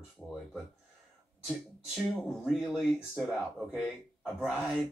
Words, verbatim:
Floyd, but two, two really stood out, okay? A Bride